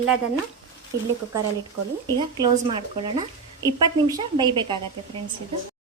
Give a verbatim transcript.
ಎಲ್ಲದನ್ನು ಇಡ್ಲಿ ಕುಕ್ಕರಲ್ಲಿ ಇಟ್ಕೊಳ್ಳಿ. ಈಗ ಕ್ಲೋಸ್ ಮಾಡ್ಕೊಳ್ಳೋಣ. ಇಪ್ಪತ್ತು ನಿಮಿಷ ಬೇಯಬೇಕಾಗತ್ತೆ ಫ್ರೆಂಡ್ಸ್. ಇದು